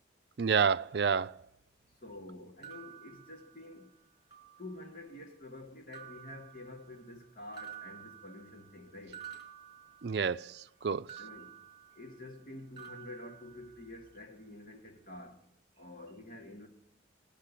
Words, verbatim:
Yeah, yeah. So I mean, it's just been two hundred years probably that we have came up with this cars and this pollution thing, right? Yes, of I course. mean, it's just been two hundred or two hundred fifty years that we invented car, or we have invented